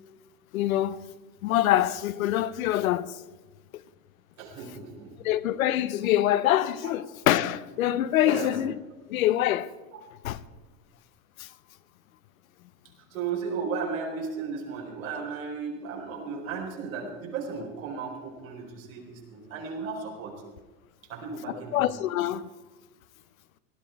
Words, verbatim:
you know, mothers, reproductive organs. They prepare you to be a wife. That's the truth. They'll prepare you specifically to be a wife. So we say, oh, why am I wasting this money? Why am I? I'm not going. And the thing is that the person will come out openly to say these things, and he will have support. And people Of backing him course, up. now.